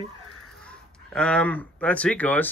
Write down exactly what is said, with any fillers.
Um, that's it, guys.